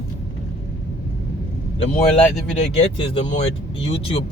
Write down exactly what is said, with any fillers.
The more like the video gets, is the more YouTube